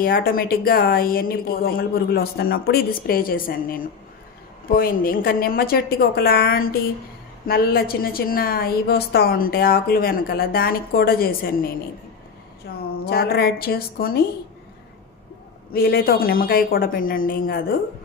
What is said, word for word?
ఆటోమేటిక్గా ఇవన్నీ గొంగళ పురుగులు వస్తున్నప్పుడు ఇది స్ప్రే చేశాను నేను, పోయింది. ఇంకా నిమ్మ చెట్టుకి ఒకలాంటి నల్ల చిన్న చిన్న ఇవి వస్తూ ఉంటాయి ఆకులు వెనకాల, దానికి కూడా చేశాను నేను ఇది. వాటర్ యాడ్ చేసుకొని వీలైతే ఒక నిమ్మకాయ కూడా పిండండి, ఏం కాదు.